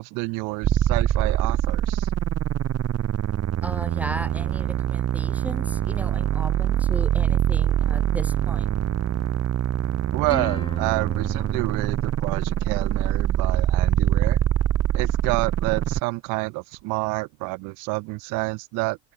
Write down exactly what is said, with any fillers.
of the newer sci-fi authors? Uh, yeah, any recommendations? You know, I'm open to anything at this point. Well, I recently read The Project Hail Mary by Andy Weir. It's got that some kind of smart problem-solving science that